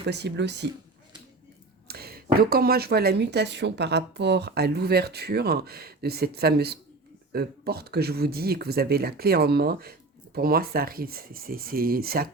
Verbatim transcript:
possible aussi. Donc quand moi je vois la mutation par rapport à l'ouverture de cette fameuse euh, porte que je vous dis et que vous avez la clé en main, pour moi ça arrive, c'est